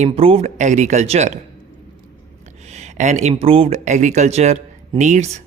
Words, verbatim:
improved agriculture. An improved agriculture needs